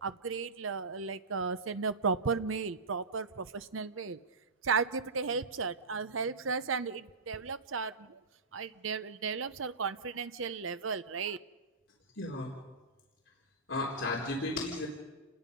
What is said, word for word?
upgrade la- like uh, send a proper mail, proper professional mail. ChatGPT helps us, uh, helps us, and it develops our it de- develops our confidential level, right? Yeah. Uh, ChatGPT is